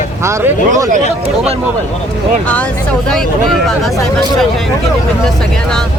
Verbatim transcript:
आज चौदा एप्रिल बाबासाहेबांच्या जयंतीनिमित्त सगळ्यांना